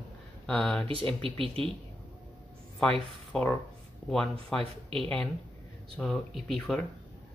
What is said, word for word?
uh, this M P P T five four one five A N, so E P four